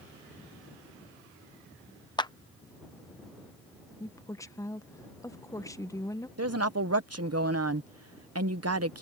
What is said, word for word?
You poor child. Of course you do. When there's an awful ruction going on, and you gotta keep